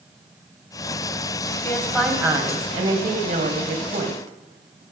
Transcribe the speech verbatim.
She has fine eyes and a singularly good point.